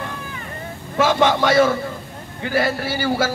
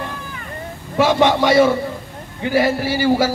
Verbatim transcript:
Bapak Mayor Gede Henry ini bukan